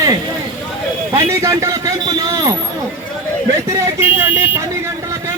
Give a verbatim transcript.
పని గంటల పెంపును వ్యతిరేకించండి. పని గంటల పెంపు